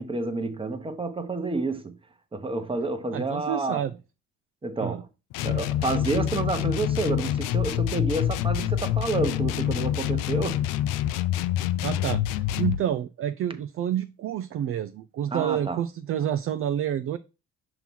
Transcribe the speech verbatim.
empresa americana para fazer isso. Eu, eu fazia, eu fazia ah, então a... você sabe. Então, ah. fazer as transações eu sei, eu não sei se eu, se eu peguei essa fase que você está falando, que não sei quando ela aconteceu. Ah, tá. Então, é que eu tô falando de custo mesmo. Custo, ah, da, tá. custo de transação da Layer dois